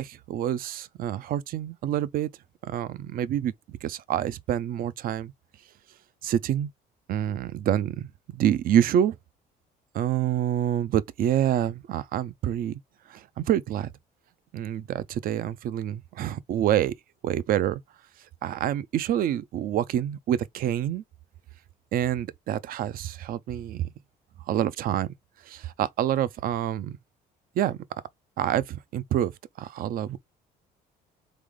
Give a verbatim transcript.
was uh, hurting a little bit. Um, maybe be- because I spend more time sitting um, than the usual. Um, but yeah, I- I'm pretty, I'm pretty glad mm, that today I'm feeling way, way better. I- I'm usually walking with a cane, and that has helped me a lot of time. A, a lot of um, yeah, uh, I've improved a a lot